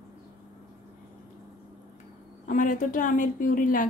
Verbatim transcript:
আমার এতটা আমের পিউরি লাগে